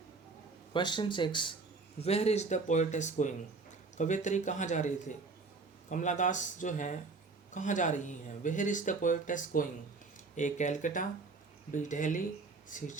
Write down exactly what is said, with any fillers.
Question six, where is the poetess going? कवियत्री कहाँ जा रही थी? कमला दास जो है कहाँ जा रही हैं? Where is the poetess going? A Calcutta, B Delhi, C